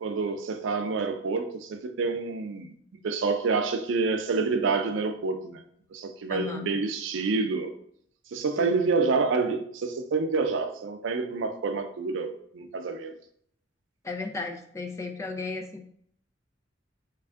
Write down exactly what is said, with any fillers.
quando você está no aeroporto, sempre tem um, um pessoal que acha que é celebridade no aeroporto, né? Um pessoal que vai uhum. bem vestido. Você só está indo viajar ali, você só está indo viajar, você não está indo para uma formatura, um casamento. É verdade, tem sempre alguém assim.